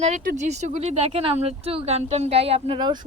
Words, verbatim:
আপনারা একটু দৃশ্যগুলি দেখেন, আমরা একটু গান টান গাই, আপনারাও